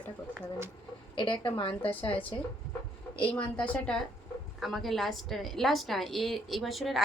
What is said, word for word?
এটা করতে হবে না। এটা একটা মানতাসা আছে, এই মানতাসাটা আমাকে লাস্ট লাস্ট না এই এই বছরের